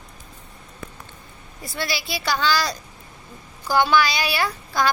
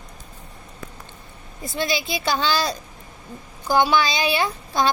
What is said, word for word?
इसमें देखिए कहाँ कॉमा आया या कहाँ